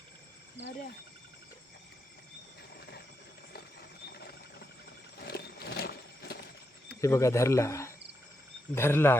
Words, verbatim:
Nereye? हे बघा धरला धरला